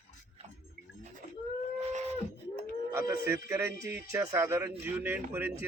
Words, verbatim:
आता शेतकऱ्यांची इच्छा साधारण जून एंड पर्यंत